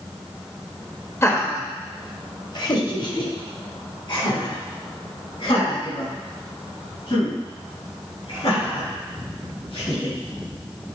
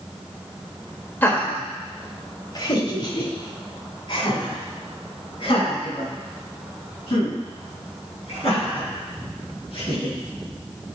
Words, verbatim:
Ha.